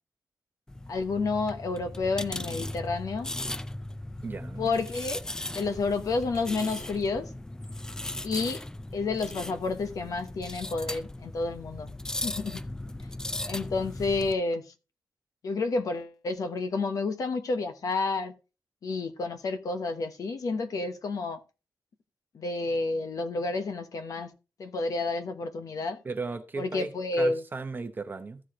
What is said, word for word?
alguno europeo en el Mediterráneo, Ya. porque de los europeos son los menos fríos y es de los pasaportes que más tienen poder en todo el mundo. Entonces, yo creo que por eso, porque como me gusta mucho viajar y conocer cosas y así, siento que es como de los lugares en los que más te podría dar esa oportunidad, Pero, ¿qué porque país pues calza en Mediterráneo?